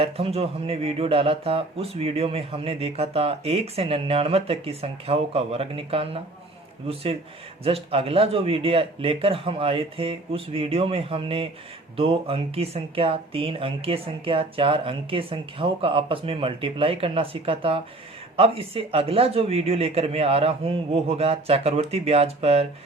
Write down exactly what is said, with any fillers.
प्रथम जो हमने वीडियो डाला था उस वीडियो में हमने देखा था एक से निन्यानवे तक की संख्याओं का वर्ग निकालना। उससे जस्ट अगला जो वीडियो लेकर हम आए थे उस वीडियो में हमने दो अंक की संख्या, तीन अंक की संख्या, चार अंक की संख्याओं का आपस में मल्टीप्लाई करना सीखा था। अब इससे अगला जो वीडियो लेकर मैं आ रहा हूँ वो होगा चक्रवर्ती ब्याज पर।